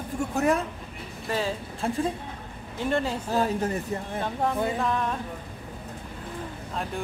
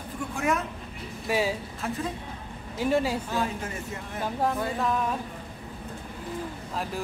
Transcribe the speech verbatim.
Suka Korea? 네. 간추는? 인도네시아. 아, 인도네시아. 감사합니다. 아두.